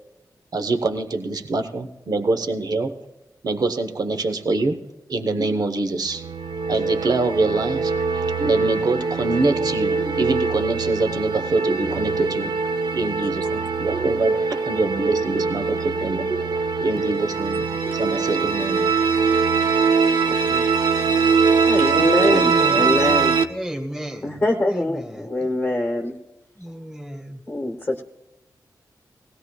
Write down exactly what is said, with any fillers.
as you connected to this platform. May God send help. May God send connections for you in the name of Jesus. I declare over your lives that may God connect you, even to connections that you never thought you would be connected to. In Jesus' name. You are favored and you are blessed in this month of September. In Jesus' name. Somebody say amen. Amen. Amen. Amen. Amen. Amen. Such